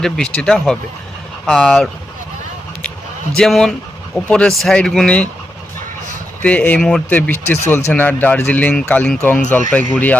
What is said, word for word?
বৃষ্টিটা হবে। আর যেমন উপরের সাইডগুলিতে এই মুহূর্তে বৃষ্টি চলছে না, দার্জিলিং, কালিম্পং, জলপাইগুড়ি